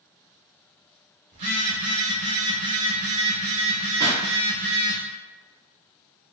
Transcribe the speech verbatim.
(no speech)